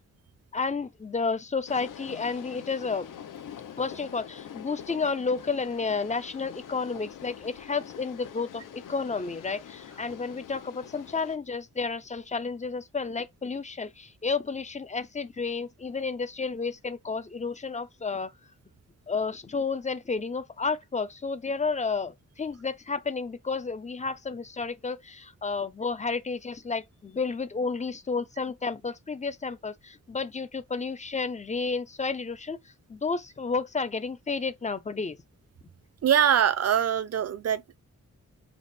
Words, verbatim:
and the society, and the, it is a what do you call, boosting our local and uh, national economics, like it helps in the growth of economy, right? And when we talk about some challenges, there are some challenges as well, like pollution, air pollution, acid rains, even industrial waste can cause erosion of uh, uh, stones and fading of artwork. So there are uh, things that's happening because we have some historical uh, wo- heritages like built with only stone, some temples, previous temples, but due to pollution, rain, soil erosion, those works are getting faded nowadays. Yeah, uh, the, that